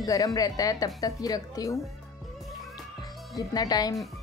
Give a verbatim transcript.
गरम रहता है तब तक ही रखती हूँ, जितना टाइम